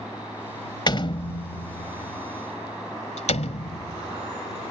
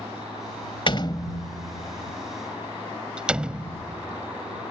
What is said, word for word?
(no speech)